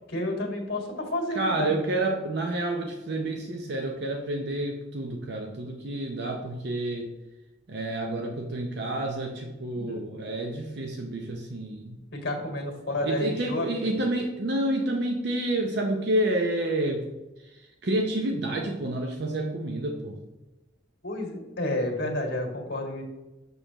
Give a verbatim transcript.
que eu também possa estar fazendo. Cara, eu quero, na real, vou te ser bem sincero, eu quero aprender tudo, cara, tudo que dá, porque é, agora que eu tô em casa, tipo, é difícil, bicho, assim. Ficar comendo fora E, da e, tem- região. e- e também, não, e também ter, sabe o que? É, criatividade, pô, na hora de fazer a comida, pô. Pois é, é verdade, é, eu concordo